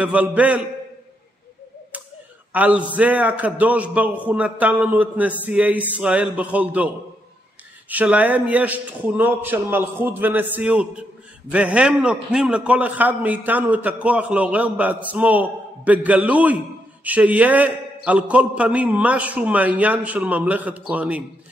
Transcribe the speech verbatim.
מבלבל. על זה הקדוש ברוך הוא נתן לנו את נשיאי ישראל בכל דור, שלהם יש תכונות של מלכות ונשיאות, והם נותנים לכל אחד מאיתנו את הכוח לעורר בעצמו בגלוי שיהיה על כל פנים משהו מהעניין של ממלכת כהנים.